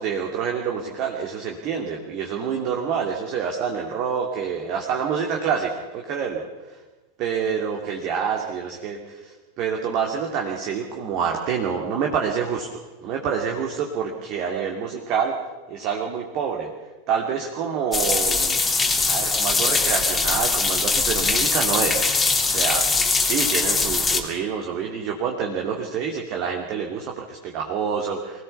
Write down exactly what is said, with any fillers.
de otro género musical, eso se entiende y eso es muy normal, eso se ve hasta en el rock, eh, hasta en la música clásica, puede creerlo, pero que el jazz, que yo no sé qué, pero tomárselo tan en serio como arte no, no me parece justo, no me parece justo porque a nivel musical es algo muy pobre, tal vez como, a ver, como algo recreacional, como algo así, pero música no es, o sea, sí, tienen su, su ritmo, su beat, y yo puedo entender lo que usted dice, que a la gente le gusta porque es pegajoso,